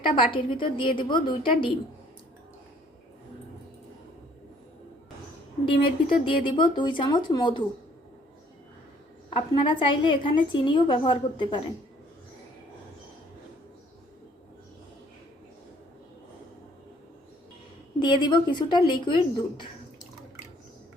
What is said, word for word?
একটা বাটির ভিতর দিয়ে দেব দুইটা ডিম। ডিমের ভিতর দিয়ে দিব দুই চামচ মধু। আপনারা চাইলে এখানে চিনিও ব্যবহার করতে পারেন। দিয়ে দিব কিছুটা লিকুইড দুধ।